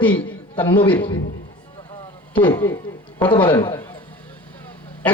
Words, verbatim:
তার নবীর কে কথা বলেন।